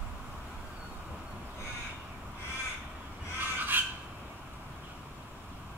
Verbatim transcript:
(no speech)